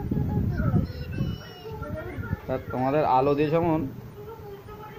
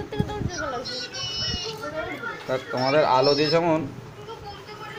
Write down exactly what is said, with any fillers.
তোমাদের আলো দিয়ে যেমন